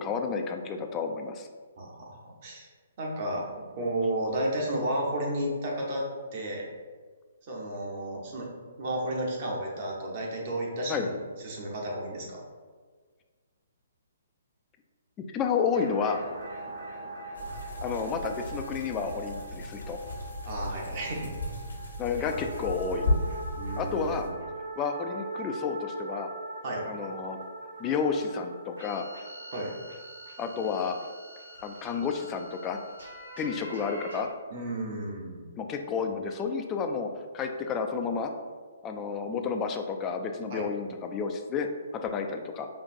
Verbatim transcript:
変わらない環境だとは思います。なんかこう大体そのワーホリに行った方ってそのそのワーホリの期間を終えた後、大体どういった進路に進む方が多いんですか？はい、一番多いのはあのまた別の国にワーホリに行ったりする人あ、はい、が結構多い。あとはワーホリに来る層としては、はい、あの美容師さんとか、はい、あとはあの看護師さんとか手に職がある方も結構多いので、そういう人はもう帰ってからそのままあの元の場所とか別の病院とか美容室で働いたりとか